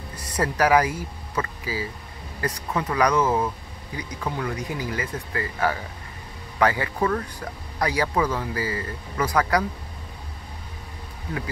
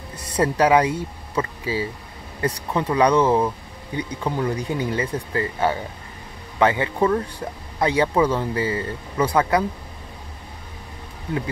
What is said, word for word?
sentar ahí porque es controlado, y, y como lo dije en inglés, este, uh, by headquarters, allá por donde lo sacan.